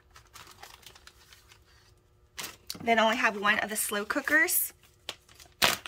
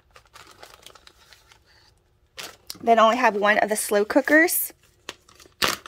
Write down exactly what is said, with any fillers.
Then I only have one of the slow cookers.